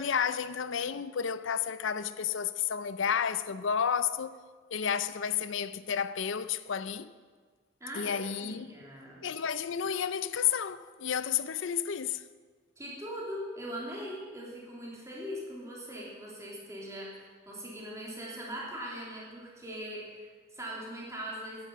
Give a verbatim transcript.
viagem também, por eu estar cercada de pessoas que são legais, que eu gosto. Ele acha que vai ser meio que terapêutico ali. Ai, e aí, ele vai diminuir a medicação. E eu tô super feliz com isso. Que tudo! Eu amei! Eu fico muito feliz por você, que você esteja conseguindo vencer essa batalha, né? Porque saúde mental, às vezes,